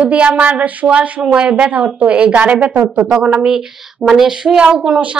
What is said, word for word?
যদি আমার শোয়ার সময় ব্যথা হতো, এই গাড়ে ব্যথা হতো, তখন আমি মানে শুয়েও কোনো